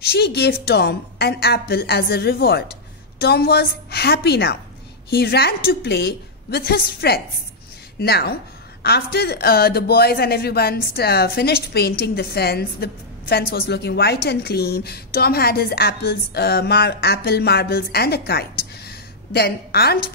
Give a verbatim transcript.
She gave Tom an apple as a reward. Tom was happy now. He ran to play with his friends. Now, after uh, the boys and everyone uh, finished painting the fence, the fence was looking white and clean. Tom had his apples, uh, mar apple marbles and a kite. Then Aunt